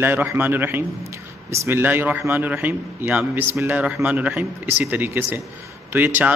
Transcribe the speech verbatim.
बिस्मिल्लाहिर्रहमानिर्रहीम बिस्मिल्लाहिर्रहमानिर्रहीम यहाँ भी बिस्मिल्लाहिर्रहमानिर्रहीम इसी तरीके से। तो ये चार